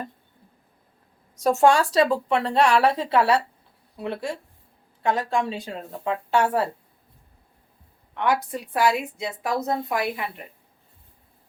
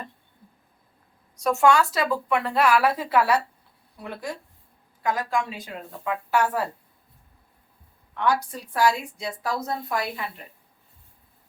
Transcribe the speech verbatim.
So ஃபாஸ்ட்டாக book பண்ணுங்க. அழகு கலர், உங்களுக்கு கலர் காம்பினேஷன் வருங்க, பட்டாசா இருக்கு. Art silk saris just thousand five hundred.